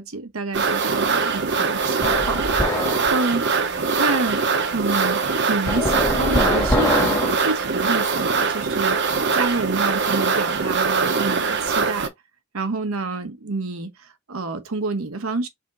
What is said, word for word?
解，大概是这个好，嗯，看，嗯，你们想到的是具体的例子呢，就是家人呢，他们表达了对你的期待，然后呢，你呃通过你的方式。